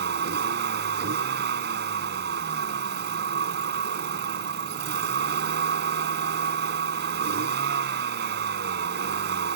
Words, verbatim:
(no speech)